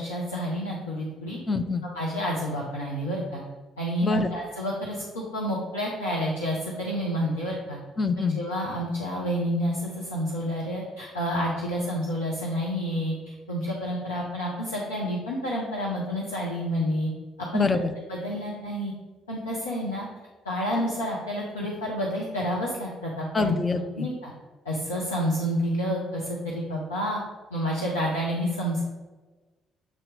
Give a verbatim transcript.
तशाच झाली ना थोडी-थोडी, हं, हं. मग माझे आजोबा पण आले बरं का आणि बरं. माझे आजोबा खरंच खूप मोकळ्या खयालाचे असं तरी मी म्हणते बरं का. हं, पण हं. जेव्हा आमच्या वहिनींनी असं समजवलं, "अरे अ, आजीला समजवलं असं नाहीये, तुमच्या परंपरा आपण आपण सगळ्या मी पण परंपरामधूनच आली म्हणे, आपण बरोबर. बदल बदलणार नाही." पण कसं आहे ना, काळानुसार आपल्याला थोडेफार बदल करावंच लागतात आपल्या अगदी, आयुष्यामध्ये अगदी. नाही का. असं समजून दिलं कसं तरी बाबा, मग माझ्या दादानेही समजून